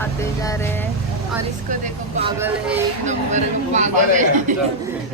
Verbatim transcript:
आते जा रहे हैं और इसको देखो पागल है, एक नंबर पागल है।